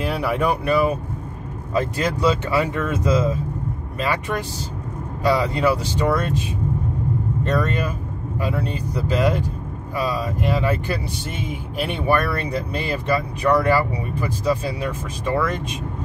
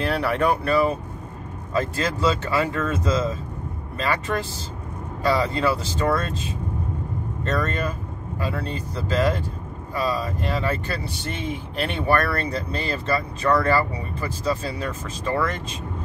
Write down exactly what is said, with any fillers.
And I don't know, I did look under the mattress, uh, you know, the storage area underneath the bed, uh, and I couldn't see any wiring that may have gotten jarred out when we put stuff in there for storage.